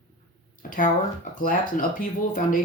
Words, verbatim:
A tower, a collapse, an upheaval, a foundation.